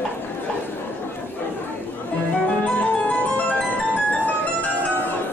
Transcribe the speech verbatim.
(no speech)